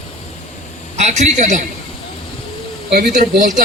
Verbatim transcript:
आखिरी कदम पवित्र बोलता